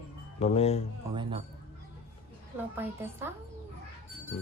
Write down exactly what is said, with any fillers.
บ่แม่บ่แม่นเนาะเราไปแต่เช้า